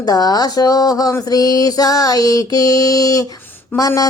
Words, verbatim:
దాసోహం శ్రీ సాయికి మన